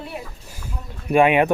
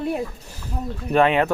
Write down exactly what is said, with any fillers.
જો અહીંયા તો